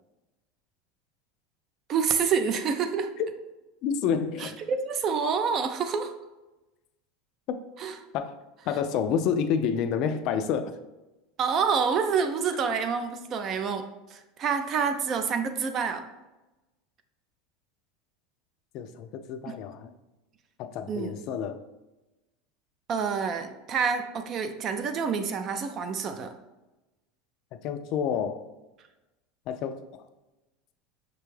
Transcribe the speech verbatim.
不是，是是什么？他他的手不是一个圆圆的咩？白色。哦，不是不是哆啦 A 梦，不是哆啦 A 梦，它它只有三个字罢了。只有三个字罢了啊。它长什么颜嗯，色的？呃，它 OK 讲这个就明显它是黄色的。它叫做它叫做